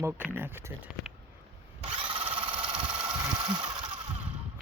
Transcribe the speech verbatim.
more connected.